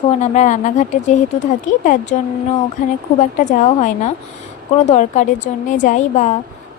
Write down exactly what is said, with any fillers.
কারণ আমরা রানাঘাটে যেহেতু থাকি তার জন্য ওখানে খুব একটা যাওয়া হয় না, কোনো দরকারের জন্যে যাই বা